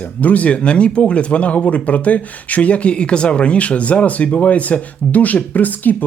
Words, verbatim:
Друзі, на мій погляд, вона говорить про те, що, як я і казав раніше, зараз відбувається дуже прискіпливе